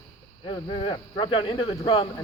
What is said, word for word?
Drop down into the drum and